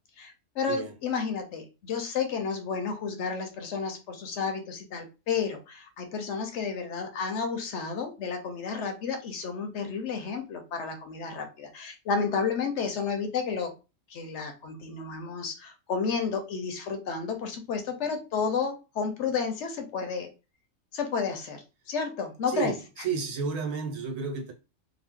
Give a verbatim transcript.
Pero Bien. imagínate, yo sé que no es bueno juzgar a las personas por sus hábitos y tal, pero hay personas que de verdad han abusado de la comida rápida y son un terrible ejemplo para la comida rápida. Lamentablemente, eso no evita que lo que la continuemos comiendo y disfrutando, por supuesto, pero todo con prudencia se puede se puede hacer, ¿cierto? ¿No Sí, crees? sí, sí, seguramente. Yo creo que